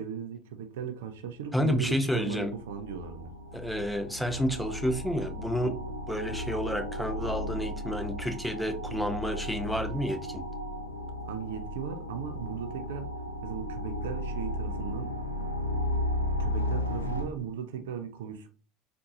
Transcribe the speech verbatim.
Çevrenizdeki köpeklerle karşılaşır Kanka bir şey söyleyeceğim. falan diyorlardı. Ee, sen şimdi çalışıyorsun ya, bunu böyle şey olarak Kanada'da aldığın eğitimi hani Türkiye'de kullanma şeyin var değil mi, yetkin? Hani yetki var ama burada tekrar mesela bu köpekler şey tarafından köpekler tarafında burada tekrar bir koyu